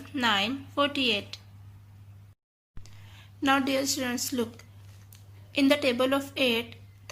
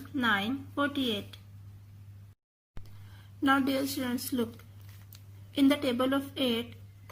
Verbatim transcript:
nine, forty-eight. Now dear students, look. In the table of eight,